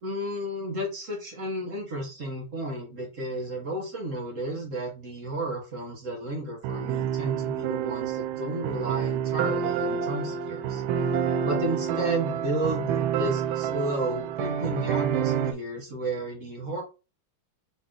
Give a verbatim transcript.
Mm, that's such an interesting point because I've also noticed that the horror films that linger for me tend to be the ones that don't rely entirely on jump scares, but instead build this slow, creeping atmospheres where the horror